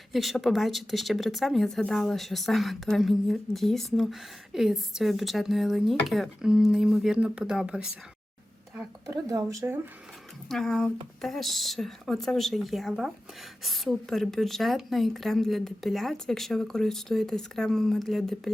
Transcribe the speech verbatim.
Якщо побачите щебрецем, я згадала, що саме той мені дійсно із цієї бюджетної лінійки неймовірно подобався. Так, продовжуємо. А, теж, оце вже Єва. Супер бюджетний крем для депіляції. Якщо ви користуєтесь кремами для депіляції,